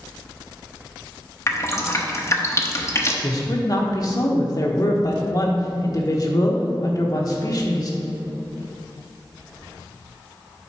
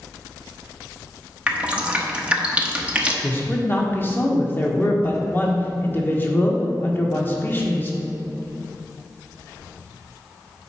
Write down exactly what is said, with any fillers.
This would not be so if there were but one individual under one species.